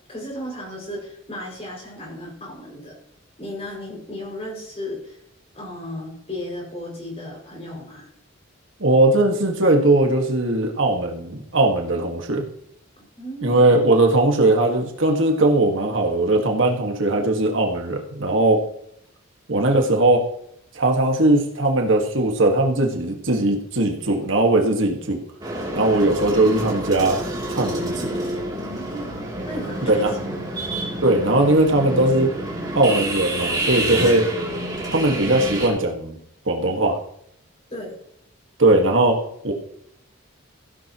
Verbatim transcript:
可是通常都是马来西亚、香港跟澳门的。你呢？你你有认识呃别的国籍的朋友吗？我认识最多的就是澳门澳门的同学，嗯、因为我的同学他就跟就是跟我蛮好的，我的同班同学他就是澳门人，然后我那个时候常常去他们的宿舍，他们自己自己自己住，然后我也是自己住，然后我有时候就去他们家串门子。对啊，对，然后因为他们都是澳门人嘛，所以就会他们比较习惯讲广东话。对。对，然后我